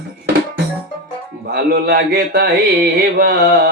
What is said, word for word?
ভালো লাগে তাই বা